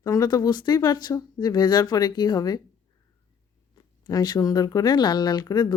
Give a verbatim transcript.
তোমরা তো বুঝতেই পারছো যে ভেজার পরে কি হবে। আমি সুন্দর করে লাল লাল করে